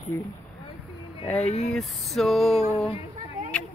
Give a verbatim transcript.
aqui. É isso!